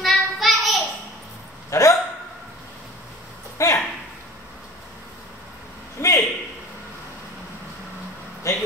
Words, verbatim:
enam Faiz. Satu. Tengah. Sembilan.